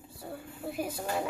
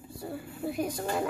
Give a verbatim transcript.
So, okay, so